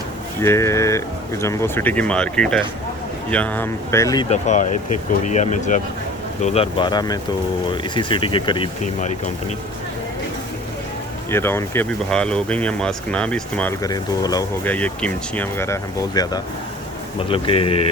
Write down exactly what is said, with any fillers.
ये जम्बो सिटी की मार्केट है। यहाँ हम पहली दफ़ा आए थे कोरिया में जब दो हज़ार बारह में, तो इसी सिटी के करीब थी हमारी कंपनी। ये रौनकें अभी बहाल हो गई हैं, मास्क ना भी इस्तेमाल करें तो अलाउ हो गया। ये किमचियाँ वगैरह हैं बहुत ज़्यादा, मतलब कि